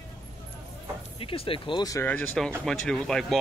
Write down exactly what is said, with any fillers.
You can stay closer. I just don't want you to like walk.